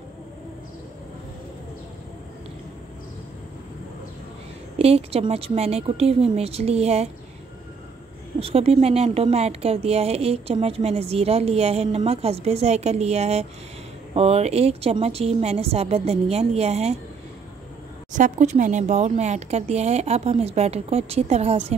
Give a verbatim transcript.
एक चम्मच मैंने कुटी हुई मिर्च ली है, उसको भी मैंने अंडों में ऐड कर दिया है। एक चम्मच मैंने ज़ीरा लिया है, नमक हस्बे ज़ायका लिया है और एक चम्मच ही मैंने साबुत धनिया लिया है। सब कुछ मैंने बाउल में ऐड कर दिया है। अब हम इस बैटर को अच्छी तरह से